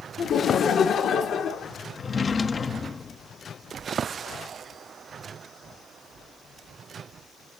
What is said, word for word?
(no speech)